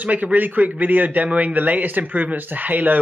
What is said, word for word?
To make a really quick video demoing the latest improvements to Halo